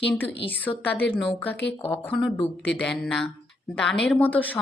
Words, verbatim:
কিন্তু ঈশ্বর তাদের নৌকাকে কখনো ডুবতে দেন না। দানের মতো